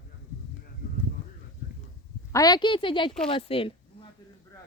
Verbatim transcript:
А який це дядько Василь?